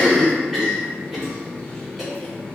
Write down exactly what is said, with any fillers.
(no speech)